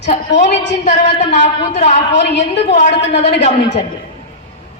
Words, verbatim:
Phone ఇచ్చిన తర్వాత నా కూతురు ఆ ఫోన్ ఎందుకు వాడుతున్నదని గమనించండి.